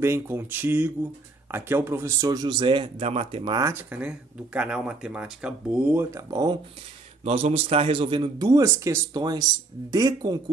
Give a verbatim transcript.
Bem contigo? Aqui é o professor José da Matemática, né? Do canal Matemática Boa, tá bom? Nós vamos estar resolvendo duas questões de concurso